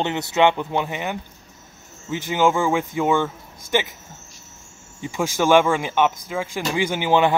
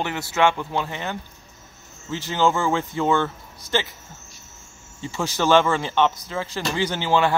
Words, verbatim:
Holding the strap with one hand, reaching over with your stick. You push the lever in the opposite direction. The reason you want to have